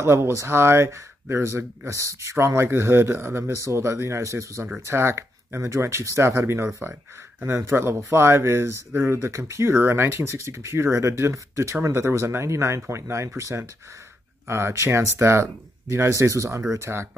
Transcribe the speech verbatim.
level was high. There's a, a strong likelihood of the missile that the United States was under attack, and the Joint Chiefs Staff had to be notified. And then threat level five is there, the computer, a nineteen sixty computer, had de determined that there was a ninety-nine point nine percent uh, chance that the United States was under attack